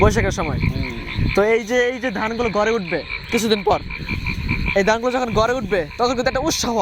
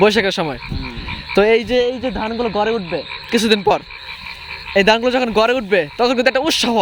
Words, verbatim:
বৈশাখের সময়। তো এই যে এই যে ধানগুলো ঘরে উঠবে কিছুদিন পর, এই ধানগুলো যখন ঘরে উঠবে তখন কিন্তু একটা উৎসব